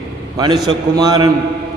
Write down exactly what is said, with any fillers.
மனுஷகுமாரன்